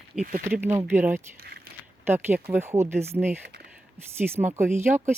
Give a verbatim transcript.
і потрібно вбирати, так як виходить з них всі смакові якості.